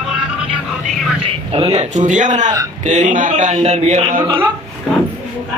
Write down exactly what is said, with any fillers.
अबे चूतिया बना तेरी माँ का अंडर बियर।